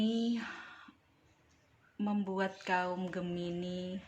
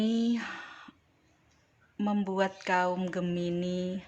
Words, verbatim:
Ini membuat kaum Gemini